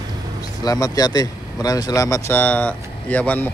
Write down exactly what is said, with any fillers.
Salamat Ate. Maraming salamat sa iyawan mo.